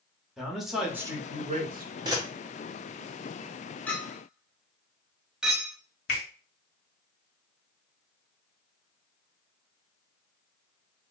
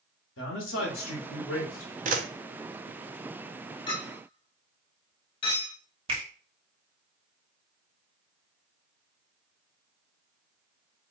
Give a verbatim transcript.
Down a side street from the grade school.